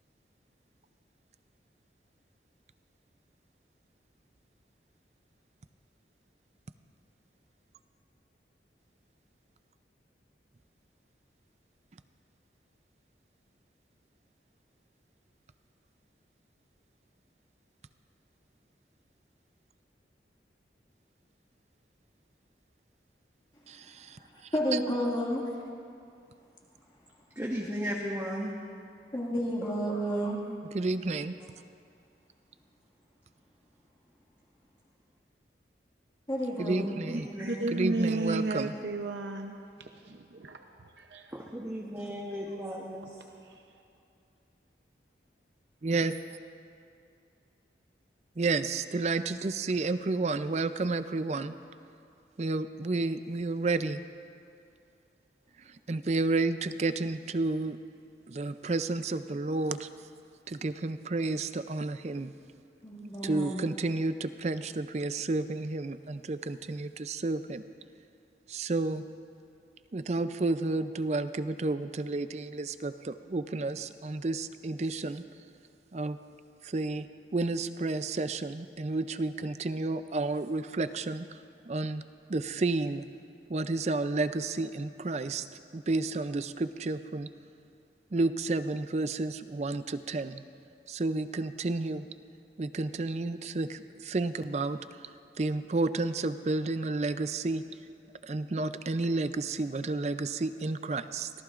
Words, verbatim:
Good evening. Good evening, everyone. Good evening. Good evening. Good evening. Good evening. Good evening. Welcome. Everyone. Good evening, Lady Agnes. Yes. Yes. Delighted to see everyone. Welcome, everyone. We are we we are ready. And we are ready to get into the presence of the Lord, to give Him praise, to honor Him, Amen. To continue to pledge that we are serving Him and to continue to serve Him. So, without further ado, I'll give it over to Lady Elizabeth to open us on this edition of the Winner's Prayer session, in which we continue our reflection on the theme, what is our legacy in Christ, based on the scripture from Luke seven, verses one to ten. So we continue, we continue to think about the importance of building a legacy, and not any legacy, but a legacy in Christ.